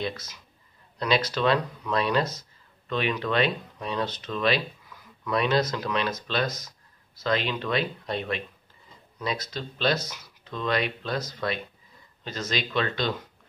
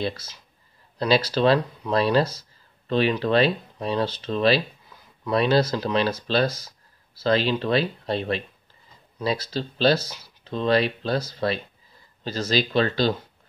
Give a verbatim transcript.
x. The next one minus two into I minus two y, minus into minus plus, so I into I, iy. Next plus two i plus five, which is equal to